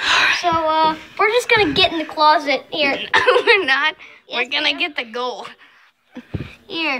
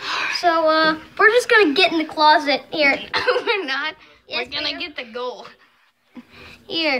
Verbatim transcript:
So, uh, we're just gonna get in the closet here. We're not. Yes, we're gonna get the gold. Here.